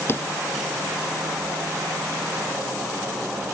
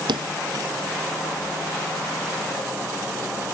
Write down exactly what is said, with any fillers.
(no speech)